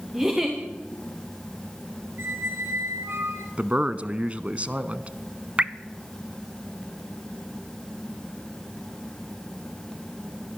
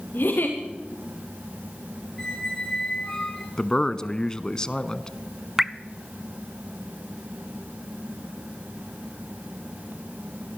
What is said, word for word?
The birds are usually silent.